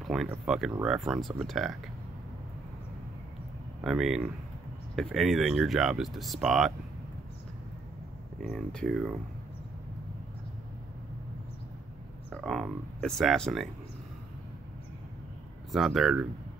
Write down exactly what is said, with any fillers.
point of fucking reference of attack. I mean, if anything, your job is to spot and to um, assassinate. It's not there to